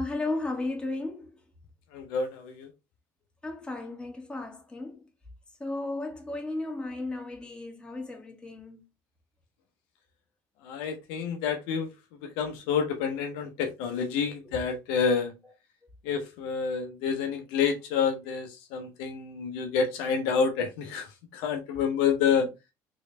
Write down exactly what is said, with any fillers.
Hello, how are you doing? I'm good. How are you? I'm fine, thank you for asking. So, what's going in your mind nowadays? How is everything? I think that we've become so dependent on technology that uh, if uh, there's any glitch or there's something you get signed out and you can't remember the